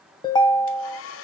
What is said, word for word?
(no speech)